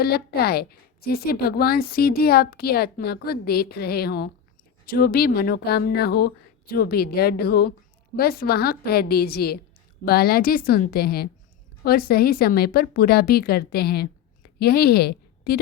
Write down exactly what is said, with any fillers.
लगता है जैसे भगवान सीधे आपकी आत्मा को देख रहे हों। जो भी मनोकामना हो, जो भी दर्द हो, बस वहाँ कह दीजिए। बालाजी सुनते हैं और सही समय पर पूरा भी करते हैं। यही है